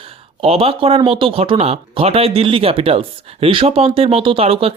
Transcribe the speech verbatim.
অবাক করার মতো ঘটনা ঘটায় দিল্লি ক্যাপিটালস। ঋষভ পন্থের মতো তারকা